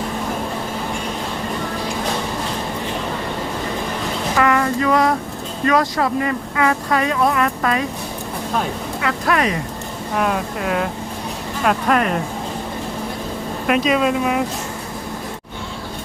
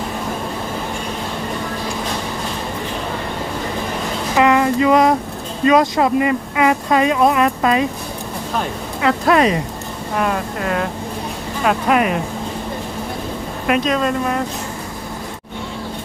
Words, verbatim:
Uh, your your shop name Athai or Athai? Athai. Athai. Okay. Athai. Thank you very much.